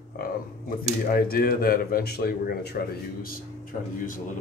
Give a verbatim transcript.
um, with the idea that eventually we're going to try to use try to use a little